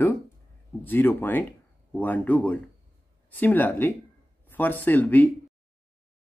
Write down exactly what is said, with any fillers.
to zero point one two volt. Similarly, for cell B,